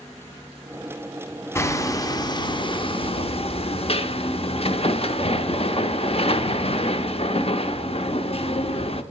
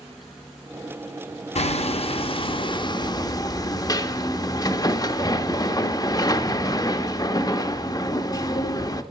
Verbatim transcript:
(no speech)